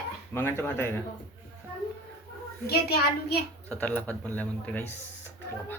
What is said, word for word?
मगांच्या भात आहे का? घे ते आलू घे. सतरला भात बनलाय म्हणते गाईस.